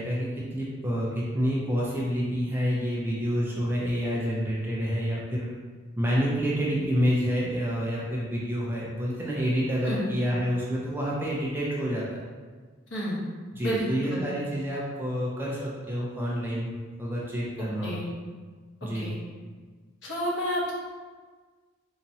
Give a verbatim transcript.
कि कितनी प कितनी पॉसिबिलिटी है ये वीडियोज़ जो है एआई जनरेटेड है या फिर मैनिपुलेटेड इमेज है अ, या फिर वीडियो है, बोलते हैं ना एडिट अगर हुँ, किया है उसमें तो वहाँ पे डिटेक्ट हो जाता है। हुँ। जी, तो ये बिल्कुल, सारी चीज़ें आप अ, कर सकते हो ऑनलाइन अगर चेक करना हो ओके, तो। जी। ओके। सो मैं आप